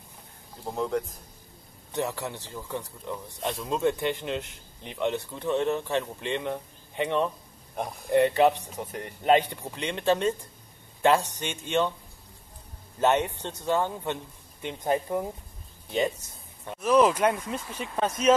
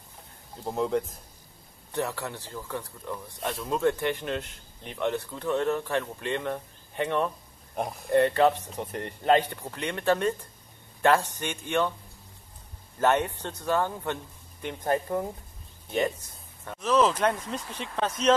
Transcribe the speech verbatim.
über Mopeds. Der kann natürlich auch ganz gut aus. Also Moped-technisch lief alles gut heute, keine Probleme. Hänger, äh, gab es leichte Probleme damit. Das seht ihr live sozusagen von dem Zeitpunkt jetzt. So, kleines Missgeschick passiert.